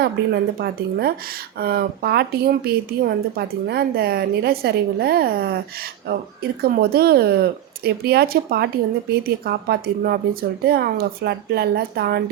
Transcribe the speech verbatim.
அப்படின்னு வந்து பார்த்திங்கன்னா பாட்டியும் பேத்தியும் வந்து பார்த்திங்கன்னா அந்த நிலச்சரிவில் இருக்கும்போது எப்படியாச்சும் பாட்டி வந்து பேத்தியை காப்பாற்றிடணும் அப்படின்னு சொல்லிட்டு அவங்க ஃப்ளட்லெல்லாம் தாண்டி